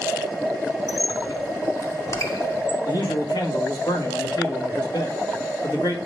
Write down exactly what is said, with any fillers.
The usual candle was burning on the table of his bed, but the great